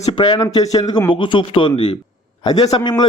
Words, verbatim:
ప్రయాణం చేసేందుకు మొగ్గు చూపుతోంది. అదే సమయంలో